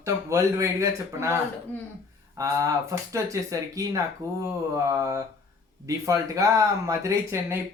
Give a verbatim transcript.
మొత్తం world wide గా చెప్పనా, ఫస్ట్ వచ్చేసరికి నాకు డిఫాల్ట్ గా మదురై చెన్నై